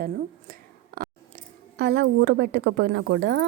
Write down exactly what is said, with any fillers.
అలా ఊరబెట్టకపోయినా కూడా